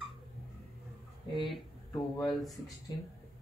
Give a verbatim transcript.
eight, twelve, sixteen.